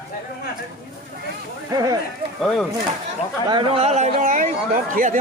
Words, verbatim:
Ừ, lại nó lại nó lấy, đốt kia